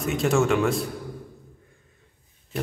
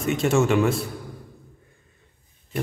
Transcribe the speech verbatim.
Ikki tog'damiz.